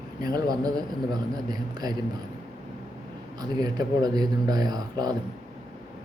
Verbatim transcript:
ഞങ്ങൾ വന്നത് എന്ന് പറഞ്ഞ് അദ്ദേഹം കാര്യം പറഞ്ഞു. അത് കേട്ടപ്പോൾ അദ്ദേഹത്തിനുണ്ടായ ആഹ്ലാദം